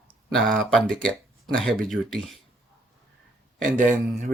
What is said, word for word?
na pandikit na heavy duty. And then